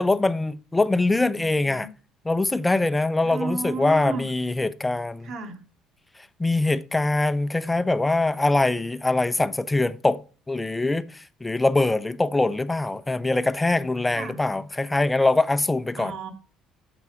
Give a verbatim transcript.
รถมันรถมันเลื่อนเองอ่ะเรารู้สึกได้เลยนะแล้วเราอ๋ก็รู้สึกว่าอมีเหตุการณ์ค่ะมีเหตุการณ์คล้ายๆแบบว่าอะไรอะไรสั่นสะเทือนตกหรือหรือระเบิดหรือตกหล่นหรือเปล่าเออมีอะไรกระแทกรุนแรงหรือเปล่าค่ะคล้ายๆอย่างนั้นเราก็อัสซูมไปก่อ๋ออน